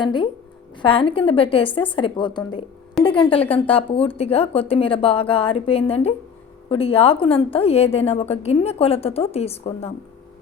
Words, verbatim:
అండి ఫ్యాన్ కింద పెట్టేస్తే సరిపోతుంది. రెండు గంటలకంతా పూర్తిగా కొత్తిమీర బాగా ఆరిపోయిందండి. ఇప్పుడు ఈ ఆకునంతా ఏదైనా ఒక గిన్నె కొలతతో తీసుకుందాం.